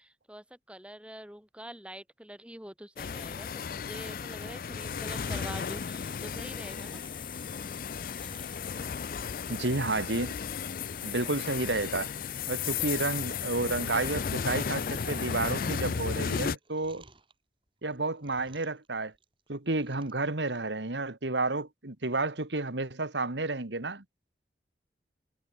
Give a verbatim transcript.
थोड़ा सा colour room का लाइट कलर ही हो तो सही रहेगा। तो मुझे ऐसा लग रहा है क्रीम कलर करवा दूँ तो सही रहेगा ना। जी हाँ जी, बिल्कुल सही रहेगा। और चूंकि रंग वो रंगाई और पुताई खास करके दीवारों की जब हो रही है तो यह बहुत मायने रखता है, क्योंकि हम घर में रह रहे हैं और दीवारों दीवार चूंकि हमेशा सामने रहेंगे ना।